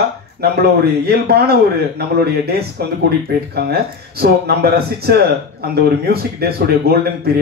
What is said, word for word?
நம்மள ஒரு இயல்பான ஒரு நம்மளுடைய டேஸ்க்கு வந்து கூட்டிட்டு போயிருக்காங்க. ஸோ நம்ம ரசிச்ச அந்த ஒரு மியூசிக் டேஸோடைய கோல்டன் பீரியட்